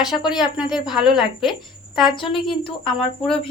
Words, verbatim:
আশা করি আপনাদের ভালো লাগবে। তার জন্য কিন্তু আমার পুরো